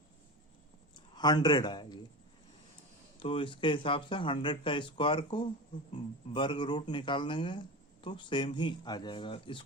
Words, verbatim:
Hundred आएगी। तो इसके हिसाब से हंड्रेड का स्क्वायर को वर्ग रूट निकाल देंगे तो सेम ही आ जाएगा।